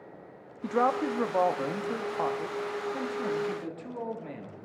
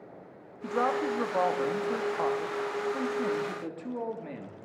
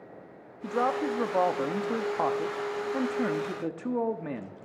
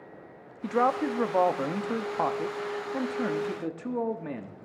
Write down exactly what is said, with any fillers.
He dropped his revolver into his pocket and turned to the two old men.